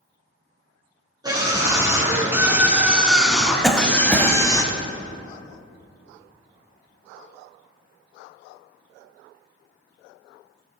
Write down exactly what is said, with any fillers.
(no speech)